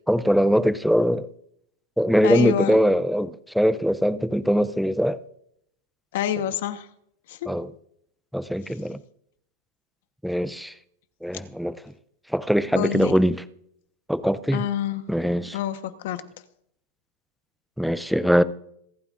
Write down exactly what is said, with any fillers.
أكتر لخبطك سؤال. مهرجان من ايوه، التجارة، مش عارف لو سألتك أنت مصري صح؟ ايوه صح. أه، عشان كده بقى. ماشي. آه، عامة فكري في حد كده قولي. قولي لي. فكرتي؟ اه. ماشي. اه فكرت. ماشي.